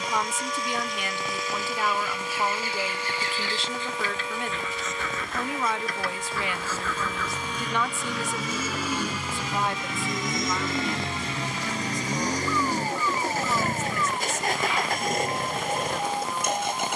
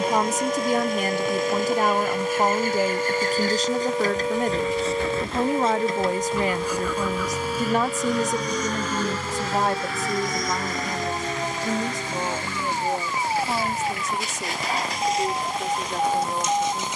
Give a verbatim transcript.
promising to be on hand at the appointed hour on the following day if the condition of the herd permitted. The Pony Rider boys ran to their ponies. It did not seem as if they would be able to survive that series of violent animals. In these calls, the farms, the city city.